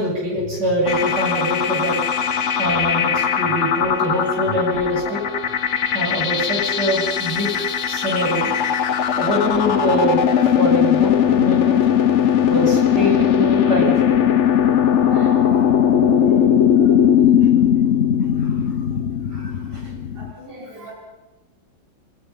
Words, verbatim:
Okay, it's uh, really fun about the uh, managed to be both hopeful and realistic uh, about such a big scenario. What would uh, for a book uh, speak you kind of?